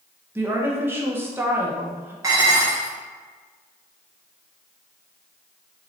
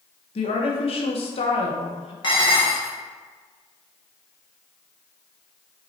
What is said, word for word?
The artificial style